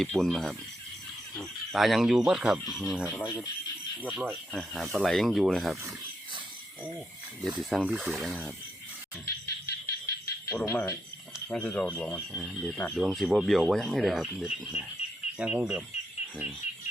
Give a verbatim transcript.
ญี่ปุ่นนะครับปลายังอยู่มัดครับนี่ครับเรียบร้อยปลาไหลยังอยู่นะครับเดี๋ยวติดสั่งพิเศษแล้วนะครับโอ้ลงมานั่นคือเราดวงมันเด็ดดวงสีบเบี้ยวว่ายังไม่ได้ครับเด็ดยังคงเดิม